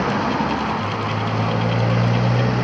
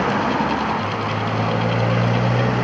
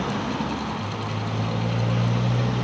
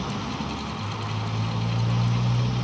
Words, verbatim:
(no speech)